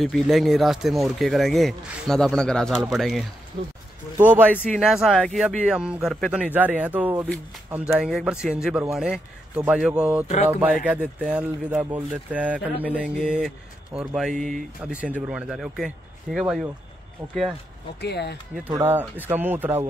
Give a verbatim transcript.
P लेंगे रास्ते में और क्या करेंगे ना, तो अपना घर चाल पड़ेंगे। तो भाई सीन ऐसा है कि अभी हम घर पे तो नहीं जा रहे हैं, तो अभी हम जाएंगे एक बार सीएनजी भरवाने। तो भाइयों को थोड़ा बाय कह देते हैं, अलविदा बोल देते हैं, कल मिलेंगे। और भाई अभी सीएनजी भरवाने जा रहे हैं। ओके ठीक है भाइयों, ओके है ओके है। ये थोड़ा इसका मुंह उतरा हुआ